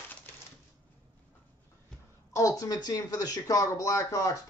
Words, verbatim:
Ultimate team for the Chicago Blackhawks.